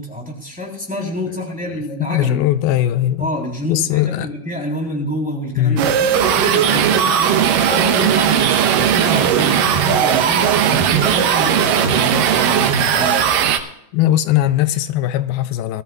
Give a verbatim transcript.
اعتقد مش عارف اسمها جنود صح، اللي هي العجل. الجنود ايوه ايوه اه الجنود بس بتاعتها بيبقى فيها الوان من جوه والكلام ده. لا بص انا عن نفسي صراحه بحب احافظ على